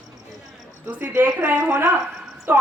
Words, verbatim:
ਤੁਸੀਂ ਦੇਖ ਰਹੇ ਹੋ ਨਾ